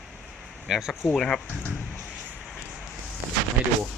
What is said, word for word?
เดี๋ยวสักครู่นะครับให้ดู